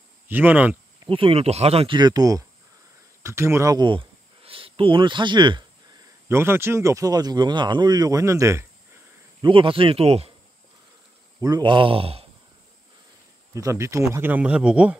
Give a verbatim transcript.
이만한 꽃송이를 또 하산길에 또 득템을 하고, 또 오늘 사실 영상 찍은 게 없어가지고 영상 안 올리려고 했는데 요걸 봤더니 또 올려. 와, 일단 밑둥을 확인 한번 해보고,